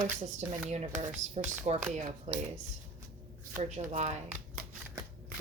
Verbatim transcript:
system and universe for Scorpio, please, for July.